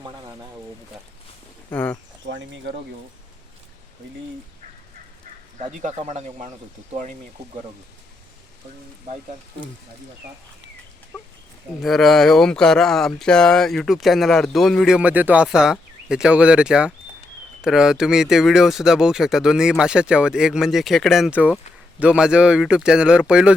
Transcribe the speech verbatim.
म्हणा ना ओमकार तो आणि मी गरो घेऊ पहिली दाजी काका म्हणा एक माणूस होतो तो आणि मी खूप गरो घेऊ पण बाय चान्स दाजी काका. तर ओमकार आमच्या यूट्यूब चॅनलवर दोन व्हिडिओमध्ये तो असा ह्याच्या अगोदरच्या तर तुम्ही ते व्हिडिओसुद्धा बघू शकता. दोन्ही माशाचे आहोत. एक म्हणजे खेकड्यांचो जो माझं यूट्यूब चॅनलवर पहिलोच